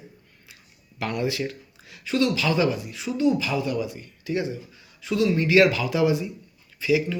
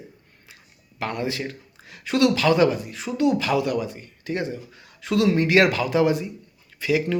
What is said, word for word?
বাংলাদেশের শুধু ভাওতাবাজি শুধু ভাওতাবাজি ঠিক আছে শুধু মিডিয়ার ভাওতাবাজি ফেক নিউজ